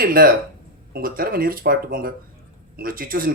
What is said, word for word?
இல்லை, உங்கள் திறமை நிரூபிச்சு பாட்டு போங்க. உங்கள் சிச்சுவேஷன்